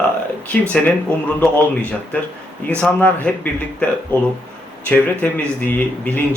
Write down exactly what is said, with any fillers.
kimsenin umrunda olmayacaktır. İnsanlar hep birlikte olup çevre temizliği bilinci